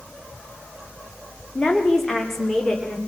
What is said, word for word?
None of these acts made it in